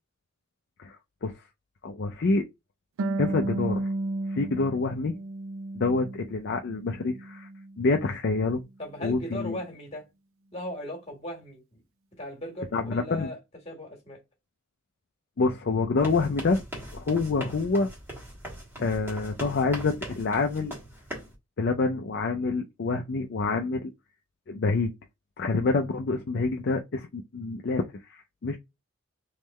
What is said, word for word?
بص، هو في كذا جدار. في جدار وهمي دوت اللي العقل البشري بيتخيله طب هل جدار وبي وهمي ده له علاقة بوهمي بتاع البرجر بتاع بلبن. ولا تشابه أسماء؟ بص، هو جدار وهمي ده هو هو آه طه عزت اللي عامل بلبن وعامل وهمي وعامل بهيج. خلي بالك برضو اسم بهيج ده اسم لافف، مش